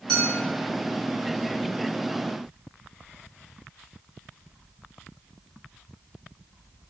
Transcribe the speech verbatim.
(no speech)